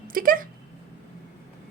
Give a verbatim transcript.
ठीक है।